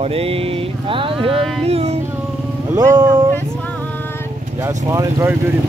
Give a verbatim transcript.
Morning. Hello. Hello. Yes, Swan is very beautiful.